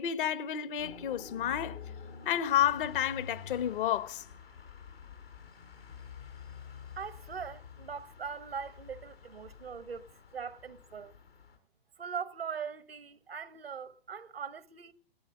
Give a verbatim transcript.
maybe that will make you smile, and half the time it actually works. I swear, dogs are like little emotional gifts wrapped in fur, full of loyalty and love, and honestly,